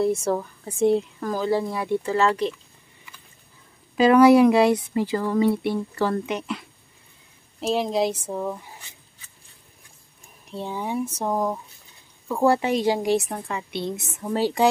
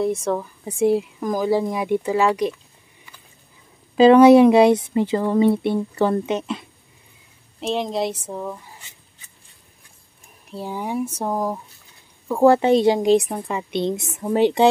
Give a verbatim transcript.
guys, oh, kasi umuulan nga dito lagi. Pero ngayon guys, medyo uminitin konti. Ayan guys, so ayan, so kukuha tayo dyan guys ng cuttings.